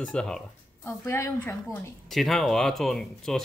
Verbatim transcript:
试试好了。哦，不要用全部你。其他我要做做。